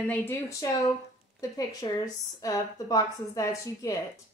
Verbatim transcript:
And they do show the pictures of the boxes that you get.